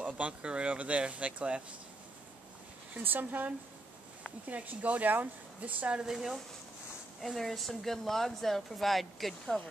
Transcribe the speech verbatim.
A bunker right over there that collapsed. And sometime you can actually go down this side of the hill, and there is some good logs that will provide good cover.